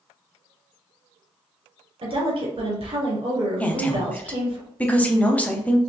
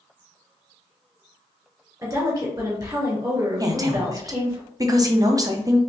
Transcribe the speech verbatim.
A delicate but impelling odor of Can't tell him bluebells it, came from because he knows I think